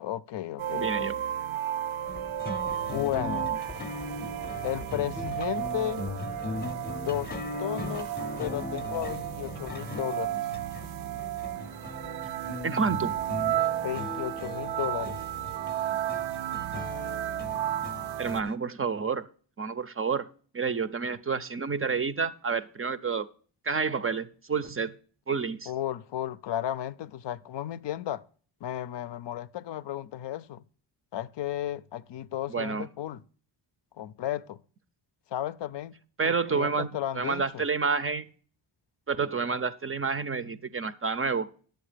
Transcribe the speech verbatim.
Ok, ok. Vine yo. Bueno, el presidente, dos tonos, pero tengo a veintiocho mil dólares. ¿Es cuánto? veintiocho mil dólares. Hermano, por favor, hermano, por favor. Mira, yo también estuve haciendo mi tareita. A ver, primero que todo, caja y papeles, full set, full links. Full, full, claramente, tú sabes cómo es mi tienda. Me, me, me molesta que me preguntes eso. Sabes que aquí todo se vende Bueno, full, completo. Sabes también, tus pero tú me, clientes man- te lo tú han me mandaste dicho. la imagen, pero tú me mandaste la imagen y me dijiste que no estaba nuevo.